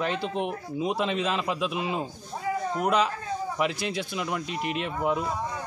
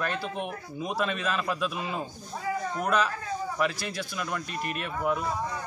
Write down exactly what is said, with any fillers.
రైతుకు నూతన విధాన పద్ధతులను కూడా పరిచయం చేస్తున్నటువంటి టీడీఎఫ్ వారు